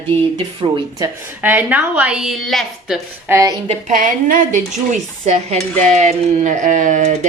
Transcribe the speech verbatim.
the, the fruit. Uh, now I left uh, in the pan the juice and um, uh, the